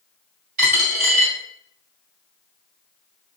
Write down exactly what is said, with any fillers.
(no speech)